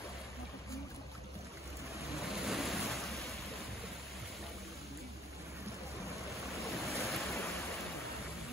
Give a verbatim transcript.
(no speech)